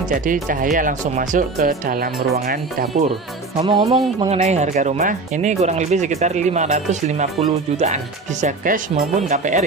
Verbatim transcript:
jadi cahaya langsung masuk ke dalam ruangan dapur. Ngomong-ngomong mengenai harga rumah, ini kurang lebih sekitar lima ratus lima puluh jutaan, bisa cash maupun K P R